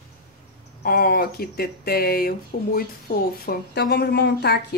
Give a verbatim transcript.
Ó, que teteia, ficou muito fofa. Então vamos montar aqui.